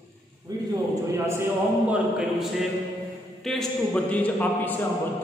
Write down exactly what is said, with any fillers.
Video જોયા છે, homework કર્યું છે, ટેસ્ટ બધી જ આપી છે.